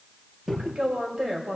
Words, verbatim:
You could go on there while